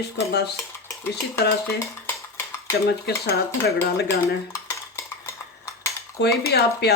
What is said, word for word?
इसको बस इसी तरह से चम्मच के साथ रगड़ा लगाना है। कोई भी आप प्याज